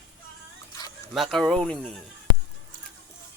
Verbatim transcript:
Macaroni me.